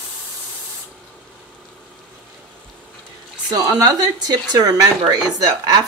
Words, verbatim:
So another tip to remember is that